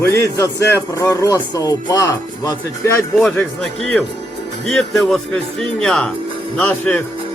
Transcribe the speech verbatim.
Моліть за це пророцтво УПА, двадцять п'ять Божих знаків, вірте в воскресіння наших